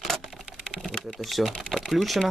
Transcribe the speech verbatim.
Вот это все подключено.